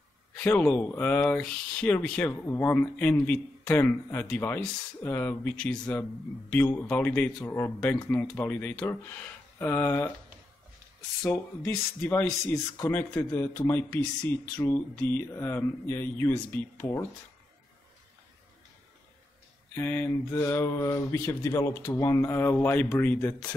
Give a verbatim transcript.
Hello, uh, here we have one N V ten uh, device, uh, which is a bill validator or banknote validator. Uh, so this device is connected uh, to my P C through the um, U S B port. And uh, we have developed one uh, library that